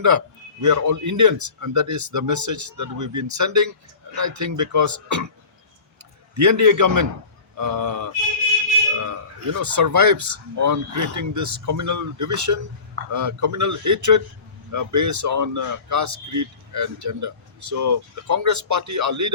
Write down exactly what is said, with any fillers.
We are all Indians, and that is the message that we've been sending. And I think because the N D A government, uh, uh, you know, survives on creating this communal division, uh, communal hatred uh, based on uh, caste, creed, and gender. So the Congress Party, our leader,